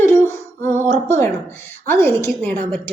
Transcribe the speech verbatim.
ഒരു ഉറപ്പ് വേണം. അതെനിക്ക് നേടാൻ പറ്റും.